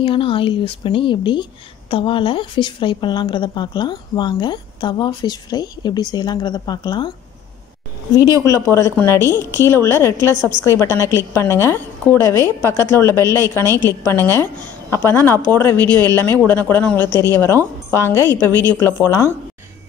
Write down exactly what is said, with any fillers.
கம்மியான oil use பண்ணி எப்படி தவாவில் ஃபிஷ் ஃப்ரை பண்ணலாங்கிறத பார்க்கலாம். வாங்க தவா ஃபிஷ் ஃப்ரை எப்படி செய்யலாங்கிறத பார்க்கலாம். வீடியோக்குள்ளே போகிறதுக்கு முன்னாடி கீழே உள்ள ரெட் கலர் சப்ஸ்கிரைப் பட்டனை கிளிக் பண்ணுங்கள். கூடவே பக்கத்தில் உள்ள பெல் ஐக்கானையும் கிளிக் பண்ணுங்கள். அப்போ தான் நான் போடுற வீடியோ எல்லாமே உடனுக்குடன் உங்களுக்கு தெரிய வரும். வாங்க இப்போ வீடியோக்குள்ளே போகலாம்.